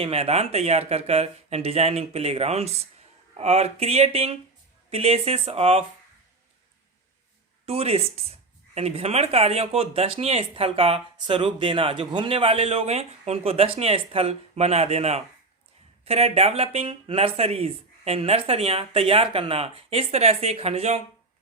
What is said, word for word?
मैदान तैयार कर कर एंड डिजाइनिंग प्ले ग्राउंड्स और क्रिएटिंग प्लेसेस ऑफ टूरिस्ट्स यानी भ्रमणकारियों को दर्शनीय स्थल का स्वरूप देना, जो घूमने वाले लोग हैं उनको दर्शनीय स्थल बना देना। फिर है डेवलपिंग नर्सरीज एंड नर्सरियाँ तैयार करना। इस तरह से खनिजों